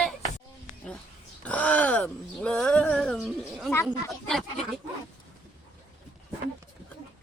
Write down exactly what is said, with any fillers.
Um, um, um.